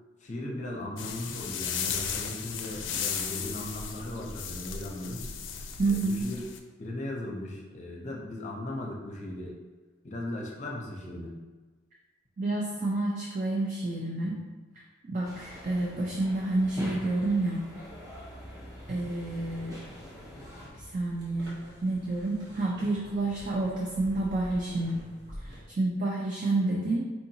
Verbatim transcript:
Şiiri biraz anlamış oldu yani. Yazarın anlamları var zaten, öyle anladım. Bu şiir birine yazılmış e, da biz anlamadık bu şiiri. Biraz bize açıklar mısın şiirini? Biraz sana açıklayayım şiirimi. Bak e, başında hani şey diyorum ya. E, bir saniye ne diyorum? Ha, bir kulaçla ortasında bahrişenim. Şimdi bahrişen dediğin